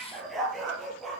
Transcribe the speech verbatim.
(no speech)